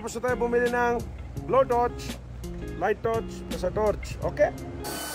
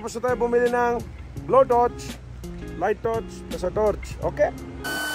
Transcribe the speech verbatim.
Tapos na tayo bumili ng glow torch, light torch, sa torch. Okay?